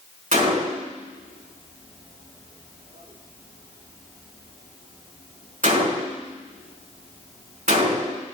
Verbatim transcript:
(no speech)